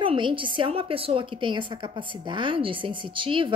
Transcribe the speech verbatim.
Realmente, se é uma pessoa que tem essa capacidade sensitiva,